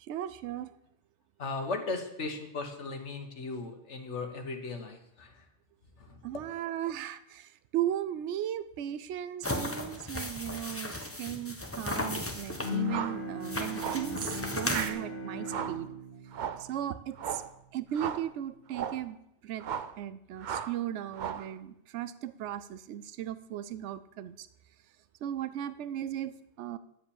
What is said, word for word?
Sure, sure. Uh, what does passion personally mean to you in your everyday life? Uh, to me, patience means like, you know, staying calm, like even uh, when things don't move at my speed. So it's ability to take a breath and uh, slow down and trust the process instead of forcing outcomes. So what happened is if uh,